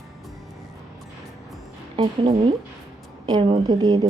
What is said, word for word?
এখন আমি এর মধ্যে দিয়ে দেব